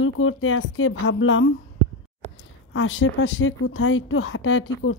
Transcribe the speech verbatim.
শুরু করতে আজকে ভাবলাম আশেপাশে কোথায় একটু হাঁটাহাঁটি করতে